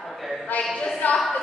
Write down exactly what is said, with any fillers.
Okay. Like just off the